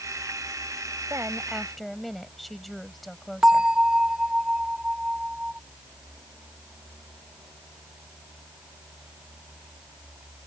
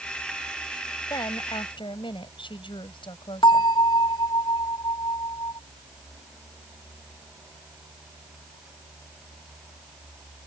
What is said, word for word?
Then, after a minute, she drew still closer.